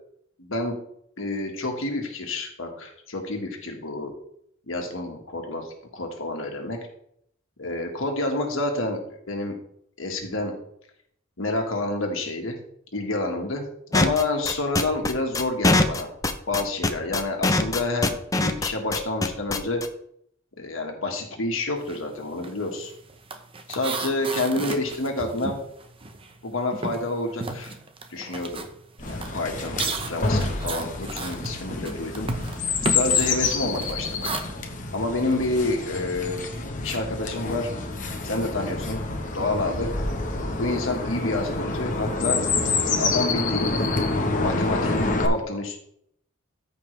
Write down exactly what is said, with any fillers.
Ben e, çok iyi bir fikir. Bak çok iyi bir fikir bu yazılım kodla kod falan öğrenmek. E, kod yazmak zaten benim eskiden merak alanımda bir şeydi. İlgi alanımdı. Ama sonradan biraz zor geldi bana bazı şeyler. Yani aslında her işe başlamamıştan önce e, yani basit bir iş yoktur zaten, bunu biliyoruz. Sadece kendimi geliştirmek adına bu bana faydalı olacak düşünüyorum. Python, JavaScript falan, hepsinin ismini de duydum. Sadece hevesim olmak başladı. Ama benim bir e, iş arkadaşım var, sen de tanıyorsun, Doğan abi. Bu insan iyi bir yazılımcı, hatta adam bildiğin matematik altın üst